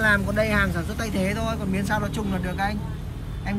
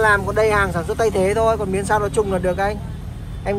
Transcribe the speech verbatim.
Làm của đây hàng sản xuất thay thế thôi, còn miếng sao nói chung là được anh. Em